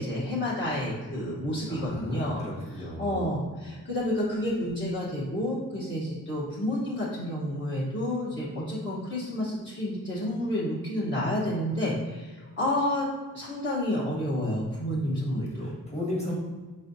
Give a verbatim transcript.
이제 해마다의 그 아 모습이거든요. 어 그렇군요. 그러다 보니까 그게 문제가 되고 그래서 이제 또 부모님 같은 경우에도 이제 어쨌건 크리스마스 트리 밑에 선물을 놓기는 놔야 되는데 아 상당히 어려워요 부모님 선물도. 부모님 선